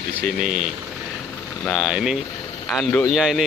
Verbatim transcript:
di sini. Nah, ini anduknya ini